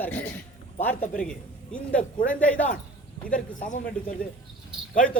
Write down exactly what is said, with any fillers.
பார்த்த பிறகு இந்த குழந்தை தான் இதற்கு சமம் என்று சொல்லுது. கழுத்தை